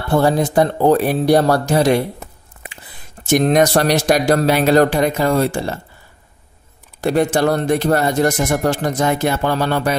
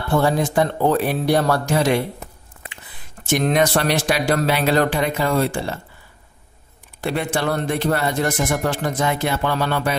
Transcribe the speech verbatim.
अफगानिस्तान और इंडिया मध्य चिन्नास्वामी स्टेडियम बेंगलोर ठारे खेल होता। तेबे चलो देखिए आज शेष प्रश्न जहाँकि आपण मान